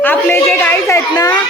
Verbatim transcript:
आपले जे गाईज आहेत ना